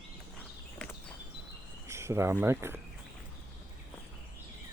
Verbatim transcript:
Szramek.